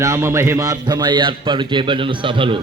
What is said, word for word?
నామ మహిమార్థమై ఏర్పాటు చేయబడిన సభలు